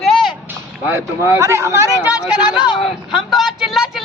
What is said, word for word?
भाई तुम्हारे अरे हमारी जांच करा लो, हम तो आज चिल्ला चिल्ला